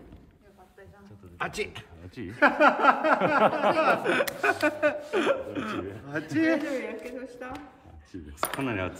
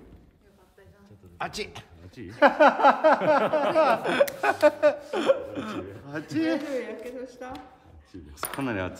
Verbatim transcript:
あっちあっちあっちやけどした。こんなに熱